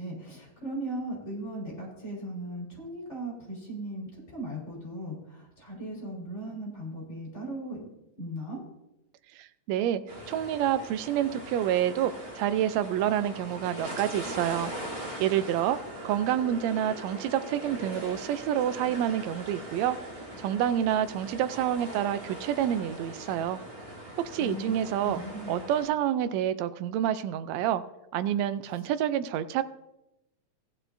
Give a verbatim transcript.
네, 그러면 의원 내각제에서는 총리가 불신임 투표 말고도 자리에서 물러나는 방법이 따로 있나? 네, 총리가 불신임 투표 외에도 자리에서 물러나는 경우가 몇 가지 있어요. 예를 들어 건강 문제나 정치적 책임 등으로 스스로 사임하는 경우도 있고요. 정당이나 정치적 상황에 따라 교체되는 일도 있어요. 혹시 이 음, 중에서 그렇구나. 어떤 상황에 대해 더 궁금하신 건가요? 아니면 전체적인 절차